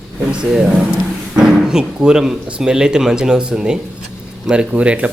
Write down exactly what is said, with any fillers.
Friends కూర smell అయితే మంచిగా వస్తుంది. మరి కూర ఎట్లా